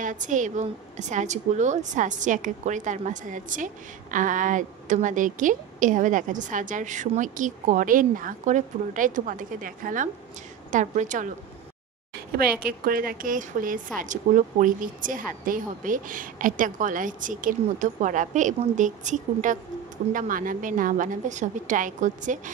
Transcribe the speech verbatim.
আছে এবং সাজগুলো সাজছে এক এক করে, তার মা সাজাচ্ছে। আর তোমাদেরকে এভাবে দেখাচ্ছে সাজার সময় কি করে না করে পুরোটাই তোমাদেরকে দেখালাম। তারপরে চলো এবার এক এক করে তাকে ফুলের সাজগুলো পরিয়ে দিচ্ছে। হাতে হবে একটা গলায় চেকের মতো পরাবে এবং দেখছি কোনটা কোনটা মানাবে না মানাবে সবই ট্রাই করছে।